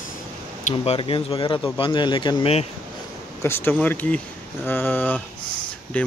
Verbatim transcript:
bargains वगैरह तो बंद है, लेकिन मैं कस्टमर की